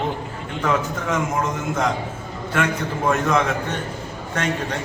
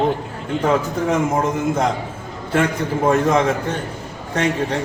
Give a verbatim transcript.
ಇಂಥ ಚಿತ್ರಗಳನ್ನು ಮಾಡೋದ್ರಿಂದ ಜನಕ್ಕೆ ತುಂಬ ಇದು ಆಗುತ್ತೆ. Thank you thank you